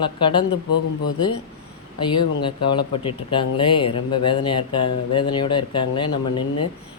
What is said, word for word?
கடந்து போகும்போது ஐயோ இவங்க கவலைப்பட்டுட்ருக்காங்களே, ரொம்ப வேதனையாக இருக்கா வேதனையோடு இருக்காங்களே, நம்ம நின்று